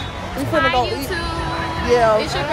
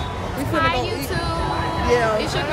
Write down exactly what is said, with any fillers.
We finna go eat. Yeah.